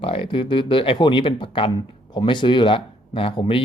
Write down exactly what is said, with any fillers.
ไปโดยไอ้พวกนี้เป็นประกันผมไม่ซื้ออยู่แล้วนะผมไม่ได้